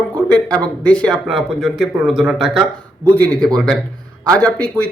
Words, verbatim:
করবেন এবং দেশে আপনার আপনজনকে প্রণোদনার টাকা বুঝিয়ে নিতে বলবেন। আজ আপনি কুইক